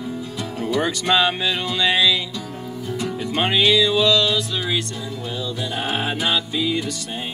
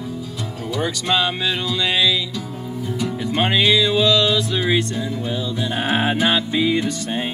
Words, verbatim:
Work's my middle name. If money was the reason, well then I'd not be the same.